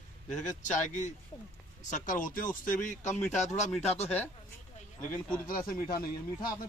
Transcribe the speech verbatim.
जैसे कि चाय की शक्कर होती है उससे भी कम मीठा है, थोड़ा मीठा तो है लेकिन पूरी तरह से मीठा नहीं है। मीठा आपने